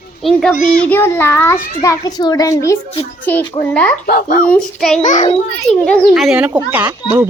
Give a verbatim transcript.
ఇంకా video last దాకా చూడండి, స్కిప్ చేయకుండా. అది ఏమైనా కుక్క